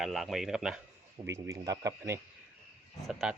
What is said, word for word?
การล้างใหม่นะครับนะวิ่งวิ่งดับครับอันนี้สตาร์ท